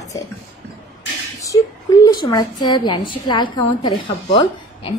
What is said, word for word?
شيء كلش مرتب، يعني شكله على الكاونتر يخبل، يعني